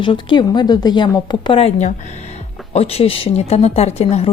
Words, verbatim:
Жовтків ми додаємо попередньо очищені та натерті на грудь